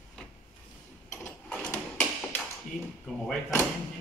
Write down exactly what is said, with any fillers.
Y como veis también